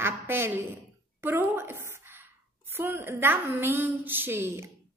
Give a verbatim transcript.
a pele profundamente